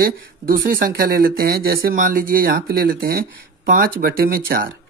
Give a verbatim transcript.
दूसरी संख्या ले लेते हैं। जैसे मान लीजिए यहाँ पे ले लेते हैं पाँच बटे में चार।